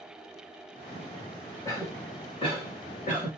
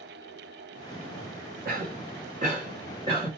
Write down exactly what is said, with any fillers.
(no speech)